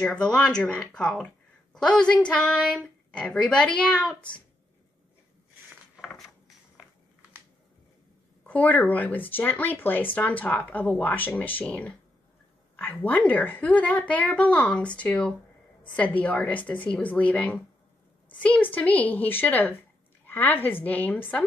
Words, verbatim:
of the laundromat called, "Closing time! Everybody out!" Corduroy was gently placed on top of a washing machine. "I wonder who that bear belongs to," said the artist as he was leaving. "Seems to me he should have have his name some